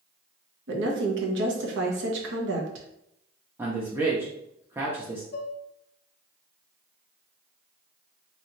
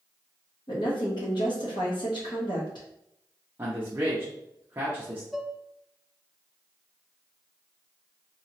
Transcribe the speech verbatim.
But nothing can justify such conduct. And this bridge scratches his